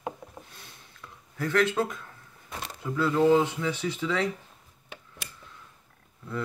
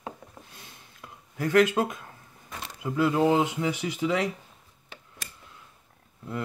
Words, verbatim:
Hey Facebook, så blev det årets næst sidste dag.